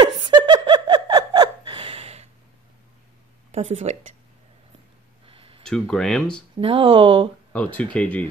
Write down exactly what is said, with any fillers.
ist. Das ist Weight. Two grams? No. Oh, two kgs.